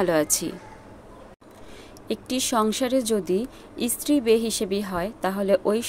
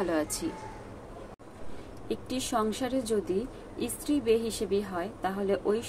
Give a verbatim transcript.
ভালো আছি। একটি সংসারে যদি স্ত্রী বেহিসেবি হয় তাহলে ওই